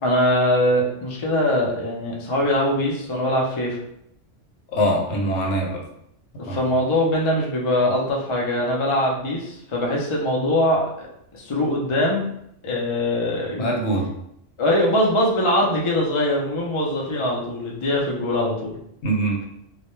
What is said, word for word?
انا المشكله يعني صحابي بيلعبوا بيس وانا بلعب فيفا. اه، المعاناة بقى. اه. فالموضوع بينا مش بيبقى الطف حاجه، انا بلعب بيس فبحس الموضوع سرو قدام. آه، هات جول. ايوه، باص باص بالعرض كده صغير، المهم موظفين على طول الدقيقه في الجول على طول. م- م.